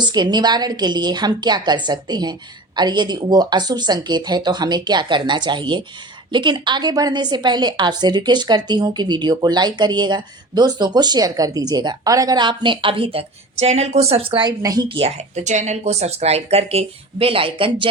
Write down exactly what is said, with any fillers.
उसके निवारण के लिए हम क्या कर सकते हैं, और यदि वो अशुभ संकेत है तो हमें क्या करना चाहिए। लेकिन आगे बढ़ने से पहले आपसे रिक्वेस्ट करती हूँ कि वीडियो को लाइक करिएगा, दोस्तों को शेयर कर दीजिएगा, और अगर आपने अभी तक चैनल को सब्सक्राइब नहीं किया है तो चैनल को सब्सक्राइब करके बेल आइकन